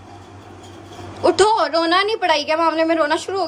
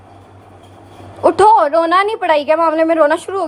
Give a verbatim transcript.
उठो, रोना नहीं, पढ़ाई के मामले में रोना शुरू हो